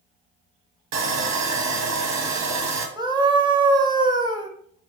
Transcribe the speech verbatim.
(no speech)